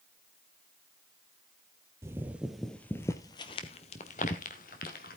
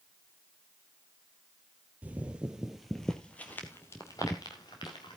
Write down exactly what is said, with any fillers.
(no speech)